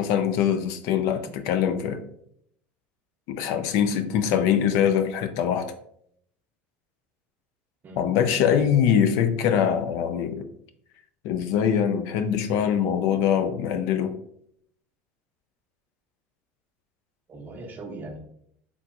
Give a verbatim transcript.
مثلا ازازة ستين، لا تتكلم في خمسين ستين سبعين ازازة في الحتة واحدة. ما مم. عندكش اي فكرة يعني ازاي نحد شوية عن الموضوع ده ونقلله؟ والله يا شوقي يعني